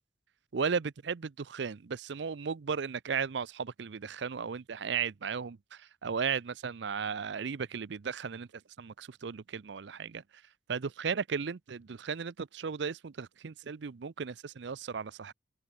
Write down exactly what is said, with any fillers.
ولا بتحب الدخان، بس مو- مجبر انك قاعد مع اصحابك اللي بيدخنوا، او انت قاعد معاهم، او قاعد مثلا مع قريبك اللي بيدخن اللي انت اساسا مكسوف تقول له كلمه ولا حاجه. فدخانك اللي انت الدخان اللي انت بتشربه ده اسمه تدخين سلبي، وممكن اساسا ياثر على صحتك.